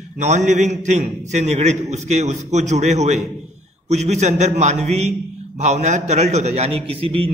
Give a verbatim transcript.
non living thing से निगड़ित उसके उसको जुड़े हुए कुछ भी संदर्भ मानवीय भावना तरल होता है, यानी किसी भी